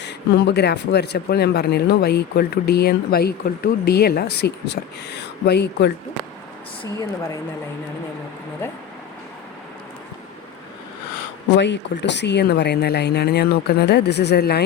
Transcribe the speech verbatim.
മുമ്പ് ഗ്രാഫ് വരച്ചപ്പോൾ ഞാൻ പറഞ്ഞിരുന്നു വൈ ഈക്വൽ ടു ഡി എന്ന് വൈ ഈക്വൽ ടു ഡി അല്ല C sorry Y equal to C എന്ന് പറയുന്ന ലൈനാണ് ഞാൻ നോക്കുന്നത്. വൈ ഈക്വൽ ടു സി എന്ന് പറയുന്ന ലൈനാണ് ഞാൻ നോക്കുന്നത്. This is A line